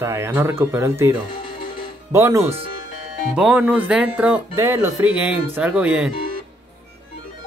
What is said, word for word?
Ya no recuperó el tiro. Bonus. Bonus dentro de los free games. Algo bien.